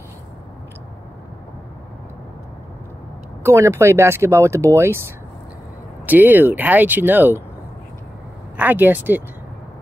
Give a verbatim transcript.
Going to play basketball with the boys. Dude, how did you know? I guessed it.